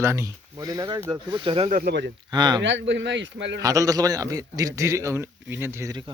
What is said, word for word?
नाही बोले ना काय सोबत चढायला असलं पाहिजे. हां हाताला तसलं पाहिजे. धीरे धीरे विनय धीरे धीरे कर.